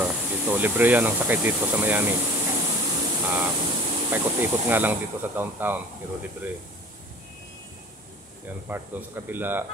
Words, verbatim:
Dito, libre yan ang sakay dito sa Miami. Uh, paikot-ikot nga lang dito sa downtown, pero libre. Yan part doon sa kabila.